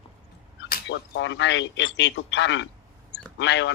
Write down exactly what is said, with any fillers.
อวยพรให้เอฟซีทุกท่านในวัน